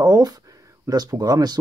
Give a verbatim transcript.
auf und das Programm ist